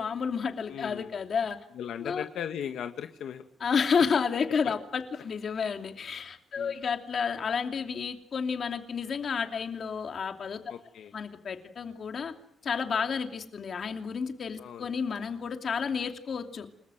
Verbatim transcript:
మామూలు మాటలు కాదు హ్మ్. కదా! ఇంక సో లండన్ అంటే అది ఇంక అంతరిక్షమే. ఆ! అదే కదా! అప్పట్లో నిజమే అండి. సో, హ్మ్. ఇక అట్లా అలాంటివి కొన్ని మనకి నిజంగా ఆ టైంలో ఆ పదో తరగతిలో ఓకే. మనకి పెట్టటం కూడా చాలా బాగా అనిపిస్తుంది. ఆయన గురించి అవును. తెలుసుకొని మనం కూడా చాలా నేర్చుకోవచ్చు.